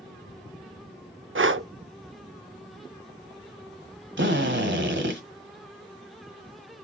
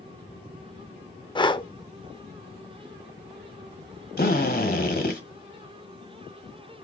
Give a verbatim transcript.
(no speech)